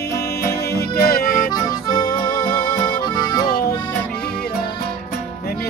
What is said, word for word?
que tus ojos me miran, me miran.